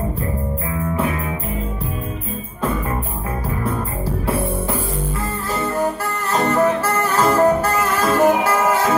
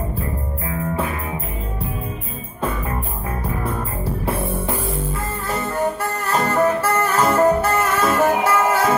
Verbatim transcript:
(no speech)